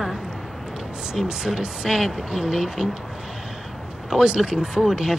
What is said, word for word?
Seems sort of sad that you're leaving. I was looking forward to having